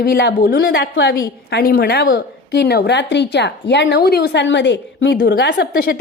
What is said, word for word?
देवीला बोलून दाखवावी आणि म्हणावं की नवरात्रीच्या या नऊ दिवसांमध्ये मी दुर्गा सप्तशती